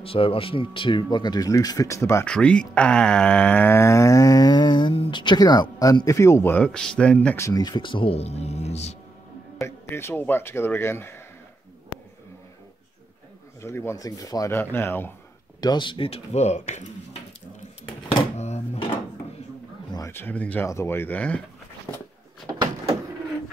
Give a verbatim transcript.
So I just need to, what I'm going to do is loose fit the battery and check it out. And if it all works, then next I need to fix the horns. It's all back together again. There's only one thing to find out now. Does it work? Um, right, everything's out of the way there.